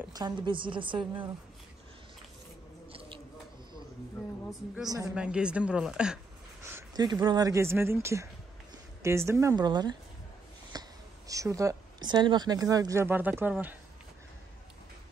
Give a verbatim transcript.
Kendi beziyle sevmiyorum. Görmedim ben, gezdim buraları. Diyor ki buraları gezmedin ki. Gezdim ben buraları. Şurada Selvi bak ne kadar güzel bardaklar var.